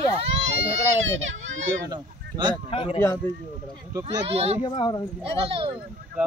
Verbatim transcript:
Video बनाओ। रुपया दीजिए, रुपया दिया।